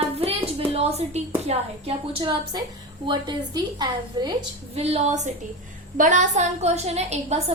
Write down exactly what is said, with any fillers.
Average velocity क्या है, क्या पूछेगा आपसे, what is the average velocity. बड़ा आसान क्वेश्चन है, एक बार